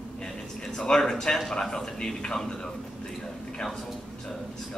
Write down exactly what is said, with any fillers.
And it's, it's a letter of intent, but I felt it needed to come to the, the, uh, the council to discuss.